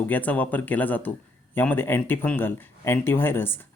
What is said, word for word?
योग्याचा वापर केला जातो. यामध्ये अँटीफंगल, अँटीव्हायरस